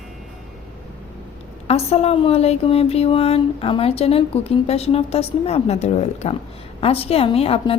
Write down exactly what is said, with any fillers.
আসসালামু আলাইকুম এভরিওয়ান, আমার চ্যানেল কুকিং প্যাশন অফ তাসনিমে আপনাদের ওয়েলকাম। আজকে আমি আপনাদের